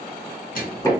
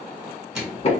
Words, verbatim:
(no speech)